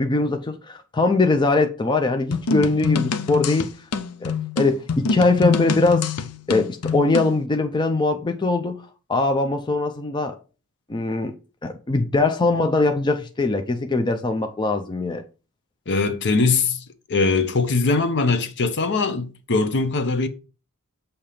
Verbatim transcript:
birbirimize atıyoruz. Tam bir rezaletti var ya, hani hiç göründüğü gibi bir spor değil. Hani iki ay falan böyle biraz e, işte oynayalım gidelim falan muhabbeti oldu. Aa, ama sonrasında hmm, bir ders almadan yapılacak iş değil ya. Kesinlikle bir ders almak lazım yani. E, tenis e, çok izlemem ben açıkçası ama gördüğüm kadarıyla